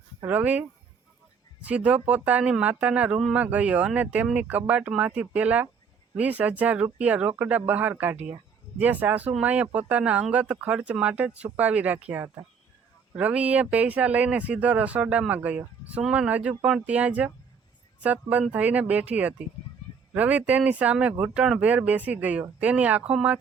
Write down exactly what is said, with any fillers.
રવિ સીધો પોતાની માતાના રૂમમાં ગયો અને તેમની કબાટમાંથી પેલા વીસ હજાર રૂપિયા રોકડા બહાર કાઢ્યા, જે સાસુમાએ પોતાના અંગત ખર્ચ માટે જ છુપાવી રાખ્યા હતા. રવિએ પૈસા લઈને સીધો રસોડામાં ગયો. સુમન હજુ પણ ત્યાં જ સતબંધ થઈને બેઠી હતી. રવિ તેની સામે ઘૂંટણભેર બેસી ગયો. તેની આંખોમાંથી